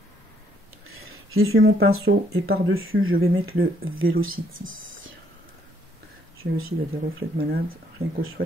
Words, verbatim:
J'essuie mon pinceau et par-dessus, je vais mettre le Velocity. J'ai aussi là des reflets de malade, rien qu'au sweat.